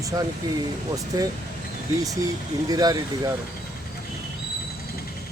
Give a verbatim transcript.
దేశానికి వస్తే బీసీ ఇందిరారెడ్డి గారు